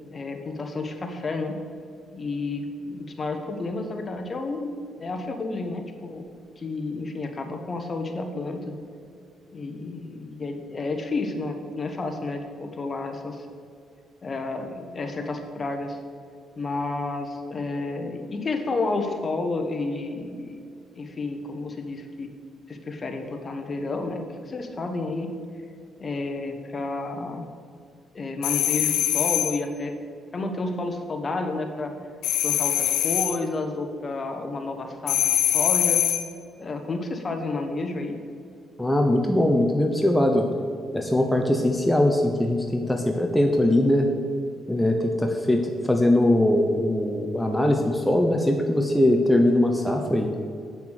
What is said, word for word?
é, plantação de café, né? E um dos maiores problemas, na verdade, é, o, é a ferrugem, né? Tipo, que, enfim, acaba com a saúde da planta. E, e é, é difícil, né? Não é fácil, né? De controlar essas, é, é, certas pragas. Mas, é, em questão ao solo e, enfim, como você disse que vocês preferem plantar no verão, né? O que vocês fazem aí é, para manejo de solo e até para manter um solo saudável, né? Para plantar outras coisas ou para uma nova safra de soja? É, como que vocês fazem o manejo aí? Ah, muito bom, muito bem observado. Essa é uma parte essencial, assim, que a gente tem que estar sempre atento ali, né? É, tem que estar feito, fazendo a análise do solo, né? Sempre que você termina uma safra e